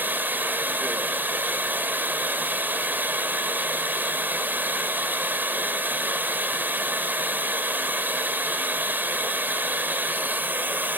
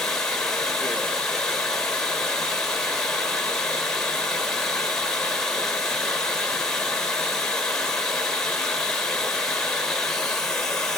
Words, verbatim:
(no speech)